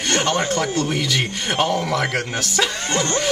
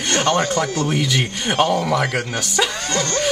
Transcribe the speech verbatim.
I want to collect Luigi. Oh my goodness.